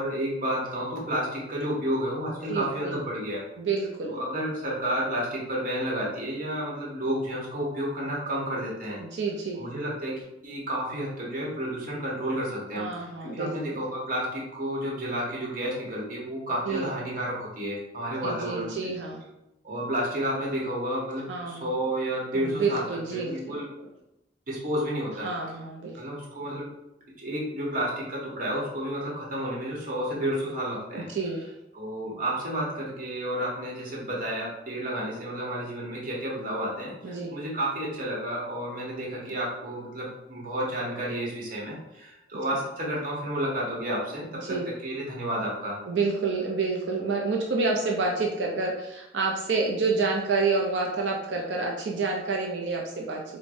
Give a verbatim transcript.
और एक बात बताऊँ तो प्लास्टिक का जो उपयोग है वो आजकल जी, काफ़ी ज़्यादा जी। बढ़ गया है। तो बिल्कुल। अगर सरकार प्लास्टिक पर बैन लगाती है या मतलब लोग जो हैं उसका उपयोग करना कम कर देते हैं, जी, जी। तो मुझे लगता है कि काफ़ी हद तक जो है प्रदूषण कंट्रोल कर सकते हैं हम। हाँ, हाँ, क्योंकि आपने बिल्कुल। देखा होगा प्लास्टिक को जब जला के जो गैस निकलती है वो काफ़ी ज़्यादा जी। हानिकारक होती है हमारे जी, जी, वातावरण के जी, लिए। हाँ। और प्लास्टिक आपने देखा होगा मतलब हाँ, हाँ। सौ या डेढ़ सौ साल बिल्कुल, तक जो है जी, जी। बिल्कुल डिस्पोज़ भी नहीं होता है। हाँ, हाँ, मतलब बिल्कुल। उसको मतलब एक जो प्लास्टिक का टुकड़ा है उसको भी मतलब ख़त्म होने में जो सौ से डेढ़ सौ साल लगते हैं। जी। तो आपसे बात करके और आपने जैसे बताया पेड़ लगाने से मतलब हमारे जीवन में क्या-क्या बदलाव आते हैं, जी। तो मुझे काफ़ी अच्छा लगा और मैंने देखा कि आपको मतलब बहुत जानकारी है इस विषय में। तो जी। आशा करता हूँ फिर मुलाकात होगी आपसे, तब तक जी। तक के लिए धन्यवाद आपका। बिल्कुल, बिल्कुल। म मुझको भी आपसे बातचीत कर कर, आपसे जो जानकारी और वार्तालाप कर कर अच्छी जानकारी मिली आपसे बातचीत